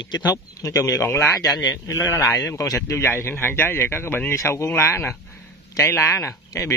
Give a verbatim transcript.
chích hút. Nói chung vậy còn lá cho anh vậy, lá đài nếu mà con xịt vô dày thì hạn chế về các cái bệnh như sâu cuốn lá nè, cháy lá nè, cháy